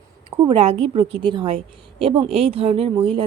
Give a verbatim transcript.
খুব রাগী প্রকৃতির হয় এবং এই ধরনের মহিলা